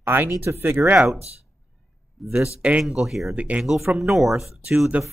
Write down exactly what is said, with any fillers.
I need to figure out this angle here, the angle from north to the